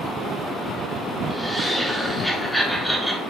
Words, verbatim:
(no speech)